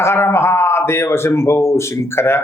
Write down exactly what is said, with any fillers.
Hara Mahadeva Shambho Shankara.